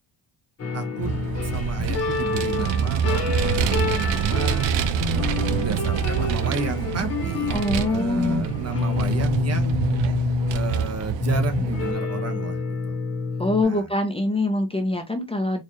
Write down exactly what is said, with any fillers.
Aku sama ayahku diberi nama nama berdasarkan nama wayang, tapi, Oh. eee, nama wayang yang, eee, jarang didengar orang lah gitu. Oh, Nah bukan ini mungkin ya, kan kalau